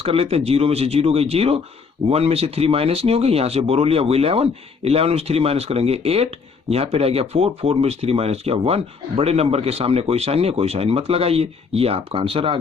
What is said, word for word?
कर लेते हैं। जीरो में से जीरो गई जीरो, वन में से थ्री माइनस नहीं हो गई, यहाँ से बोरो लिया वो इलेवन, इलेवन में से थ्री माइनस करेंगे एट, यहाँ पे रह गया फोर, फोर में से थ्री माइनस किया वन। बड़े नंबर के सामने कोई साइन नहीं, कोई साइन मत लगाइए, ये आपका आंसर आ गया।